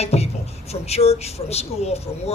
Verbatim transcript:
people from church, from school, from work.